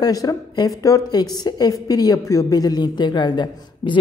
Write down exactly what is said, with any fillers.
Arkadaşlarım f dört eksi f bir yapıyor belirli integralde. Bize